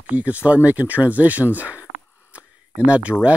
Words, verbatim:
you could start making transitions in that direction.